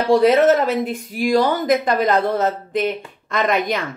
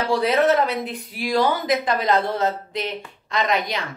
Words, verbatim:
apodero de la bendición de esta veladora de Arrayán.